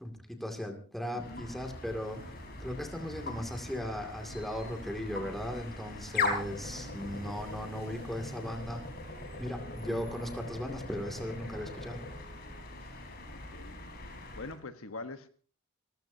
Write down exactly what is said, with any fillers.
un poquito hacia el trap quizás, pero creo que estamos yendo más hacia, hacia el lado rockerillo, ¿verdad? Entonces, no, no, no ubico esa banda. Mira, yo conozco hartas bandas, pero esa nunca había escuchado. Bueno, pues igual es